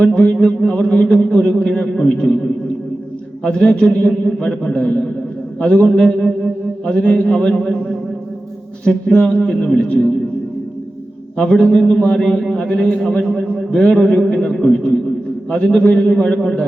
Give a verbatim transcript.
അവൻ വീണ്ടും അവർ വീണ്ടും ഒരു കിണർ കുഴിച്ചു. അതിനെ ചൊല്ലിയും വഴക്കുണ്ടായി. അതുകൊണ്ട് അതിനെ അവൻ സിത്ന എന്ന് വിളിച്ചു. അവിടെ നിന്നും മാറി അകലെ അവൻ വേറൊരു കിണർ കുഴിച്ചു. അതിൻ്റെ പേരിൽ വഴക്കുണ്ടായി.